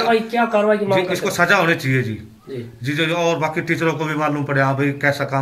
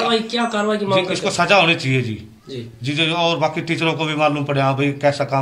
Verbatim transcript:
क्या कार्रवाई की मांग? इसको सजा होनी चाहिए जी जी जी और बाकी टीचरों को भी मालूम पड़े हाँ भाई कैसा काम